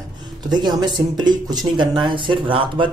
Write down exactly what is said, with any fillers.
तो देखिए हमें सिंपली कुछ नहीं करना है, सिर्फ रात भर